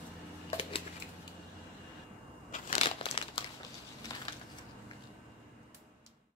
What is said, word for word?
(no speech)